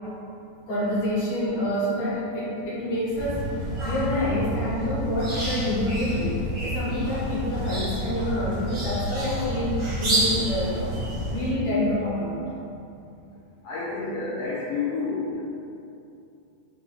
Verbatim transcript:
conversation uh, so that it, it makes us realize that you know what we are doing is something that people are understanding and noticing. That's why I feel it is uh, you know really tend to talk about. I think uh, that's due to